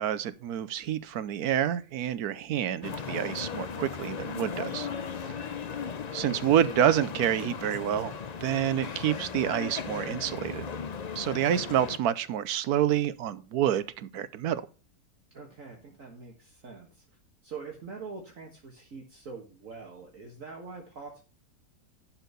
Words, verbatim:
As it moves heat from the air and your hand into the ice more quickly than wood does. Since wood doesn't carry heat very well, then it keeps the ice more insulated. So the ice melts much more slowly on wood compared to metal. Okay, I think that makes sense. So if metal transfers heat so well, is that why pot